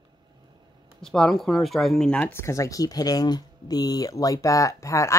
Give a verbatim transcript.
This bottom corner is driving me nuts because I keep hitting the light bat pad. I